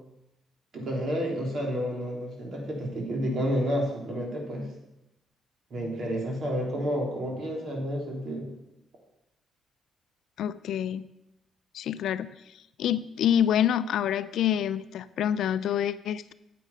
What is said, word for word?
tú que, hey, o sea, no, no, no sientas que te estoy criticando ni nada, simplemente pues me interesa saber cómo, cómo piensas en ese sentido. Ok, sí, claro. Y, y bueno, ahora que me estás preguntando todo esto,